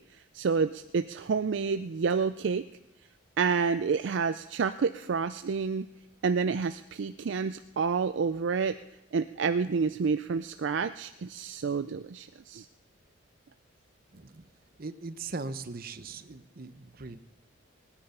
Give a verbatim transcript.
So it's it's homemade yellow cake, and it has chocolate frosting, and then it has pecans all over it, and everything is made from scratch. It's so delicious. It, it sounds delicious. It, it really